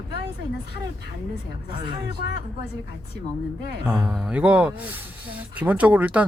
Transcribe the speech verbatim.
뼈에서 있는 살을 바르세요. 그래서 살과 우거지를 같이 먹는데 아 이거 기본적으로 일단